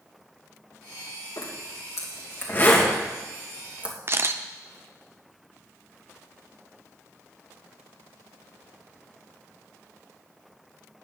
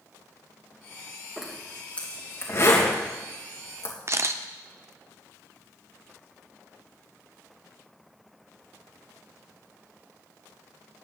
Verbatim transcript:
(no speech)